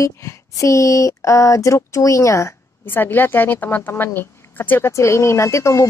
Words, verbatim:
si uh, jeruk cuinya. Bisa dilihat ya ini teman-teman nih, kecil-kecil ini nanti tumbuh